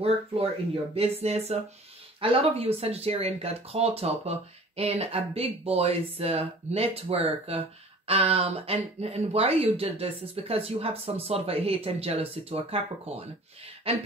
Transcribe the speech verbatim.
work floor, in your business. A lot of you, Sagittarian, got caught up in a big boys uh, network. Um, and, and why you did this is because you have some sort of a hate and jealousy to a Capricorn. And